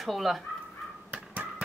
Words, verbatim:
抽了。